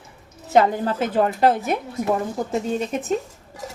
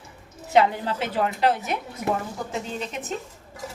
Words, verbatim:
চালের মাপে জলটা ওই যে গরম করতে দিয়ে রেখেছি,